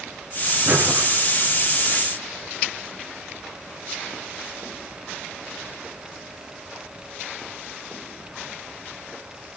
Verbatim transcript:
(no speech)